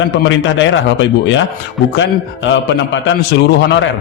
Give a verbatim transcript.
pemerintah daerah Bapak Ibu ya, bukan uh, penempatan seluruh honorer.